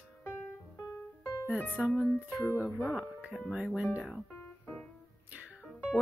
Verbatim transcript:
that someone threw a rock at my window.